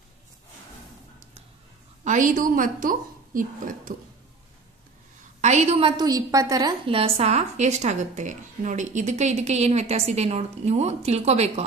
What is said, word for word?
ಐದು ಮತ್ತು ಇಪ್ಪತ್ತು. ಐದು ಮತ್ತು ಇಪ್ಪತ್ತರ ಲಸ ಎಷ್ಟಾಗುತ್ತೆ ನೋಡಿ. ಇದಕ್ಕೆ ಇದಕ್ಕೆ ಏನು ವ್ಯತ್ಯಾಸ ಇದೆ ನೋಡಿ ನೀವು ತಿಳ್ಕೋಬೇಕು.